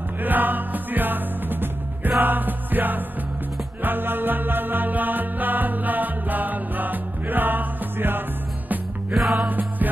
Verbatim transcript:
Gracias, gracias, la la la la la la la la la, gracias, gracias.